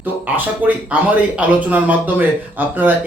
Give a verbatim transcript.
তো আশা করি আমার এই আলোচনার মাধ্যমে আপনারা